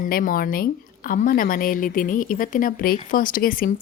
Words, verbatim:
Sunday morning ಅಮ್ಮನ ಮನೆಯಲ್ಲಿದ್ದೀನಿ. ಇವತ್ತಿನ ಬ್ರೇಕ್ಫಾಸ್ಟ್ಗೆ simple